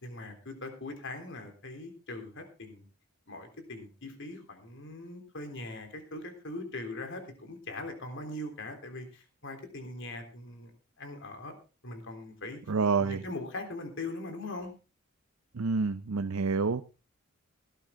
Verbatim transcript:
Nhưng mà cứ tới cuối tháng là thấy trừ hết tiền mọi cái tiền chi phí khoản thuê nhà các thứ, các thứ trừ ra hết thì cũng chả lại còn bao nhiêu cả. Tại vì ngoài cái tiền nhà, tiền ăn ở mình còn phải những Rồi. cái mục khác để mình tiêu nữa mà, đúng hông? Ừm, mình hiểu.